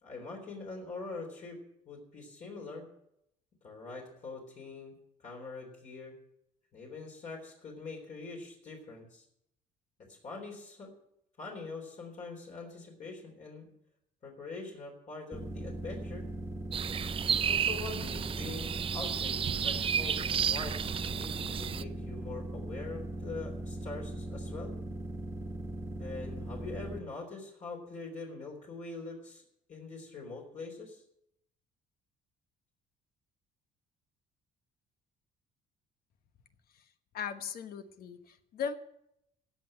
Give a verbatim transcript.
I imagine an Aurora trip would be similar. The right clothing, camera gear, and even snacks could make a huge difference. It's funny, so, funny how sometimes anticipation and preparation are part of the adventure. Also, what if being out there at home once would make you more aware of the stars as well? And have you ever noticed how clear the Milky Way looks in these remote places? Absolutely. The